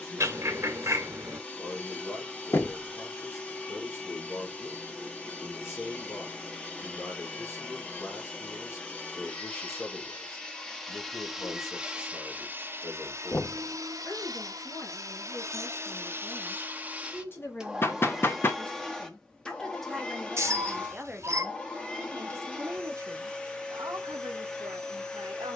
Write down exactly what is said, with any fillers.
Or in Iraq, the prophets those who were gone through in the same bond. Do not a dissolute, blasphemous, or vicious otherwise, looking upon such society as unholy. Early the next morning, when he was mostly in his rooms, he came to the room where his two brothers were sleeping. After the tavern they had eaten together again, he came to see the mango tree, all covered with dirt, and cried, "Oh,